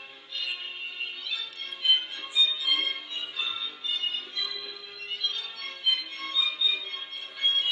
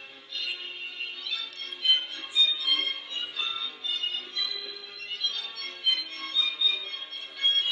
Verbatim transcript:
(no speech)